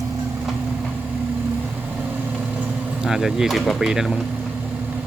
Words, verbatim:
น่าจะยี่สิบกว่าปีได้แล้วมั้ง